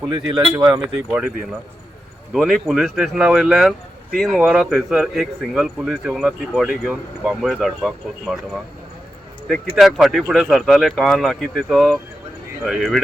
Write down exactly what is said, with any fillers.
Police इल्या शिवाय आमी ती बॉडी दिना. दोन्ही पुलीस स्टेशना वयल्यान तीन वरां थंयसर एक सिंगल पुलीस येवना ती बॉडी घेवन बांबोळे धाडपाक पोस्टमार्टमाक. ते कित्याक फाटीं फुडें सरताले कळना की तेचो एविडन्स